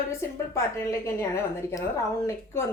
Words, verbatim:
ഒരു സിമ്പിൾ പാറ്റേണിലേക്ക് തന്നെയാണ് വന്നിരിക്കുന്നത്. Round neck